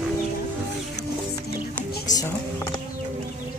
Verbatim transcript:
So